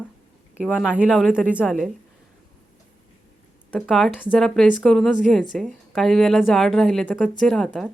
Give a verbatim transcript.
किंवा नाही लावले तरी चालेल. तर काठ जरा प्रेस करूनच घ्यायचे. काही वेळेला जाड राहिले तर कच्चे राहतात.